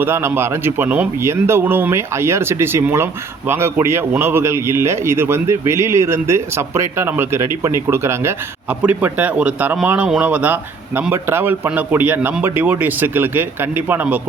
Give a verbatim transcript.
தான் நம்ம அரேஞ்ச் பண்ணுவோம். எந்த உணவுமே ஐஆர்சிடிசி மூலம் வாங்கக்கூடிய உணவுகள் இல்லை. இது வந்து வெளியிலிருந்து செப்பரேட்டாக நம்மளுக்கு ரெடி பண்ணி கொடுக்குறாங்க. அப்படிப்பட்ட ஒரு தரமான உணவை தான் நம்ம ட்ராவல் பண்ணக்கூடிய நம்ம டிவோட்டிஸ்களுக்கு கண்டிப்பாக நம்ம